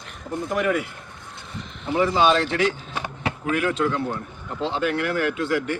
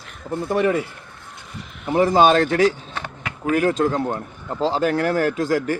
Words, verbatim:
അപ്പോൾ ഇന്നത്തെ പരിപാടി നമ്മളൊരു നാരകച്ചെടി കുഴിയിൽ വെച്ച് കൊടുക്കാൻ പോവാണ്. അപ്പോൾ അതെങ്ങനെയാണ് എ ടു സെഡ്